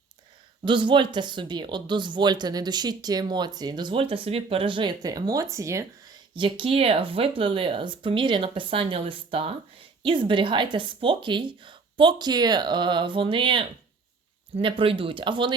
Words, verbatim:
Дозвольте собі, от дозвольте, не душіть ті емоції, дозвольте собі пережити емоції, які виплили по мірі написання листа, і зберігайте спокій, поки е, вони не пройдуть, а вони